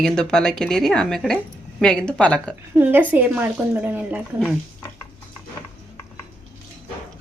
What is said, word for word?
ಮ್ಯಾಗಿಂದು ಪಾಲಕ್ ಎಲ್ಲಿ ಆಮೇಲೆ ಕಡೆ ಮ್ಯಾಗಿಂದು ಪಾಲಕ್ ಹಿಂಗೆ ಸೇವ್ ಮಾಡ್ಕೊಂಡು ಬಿಡೋಣ ಎಲ್ಲ.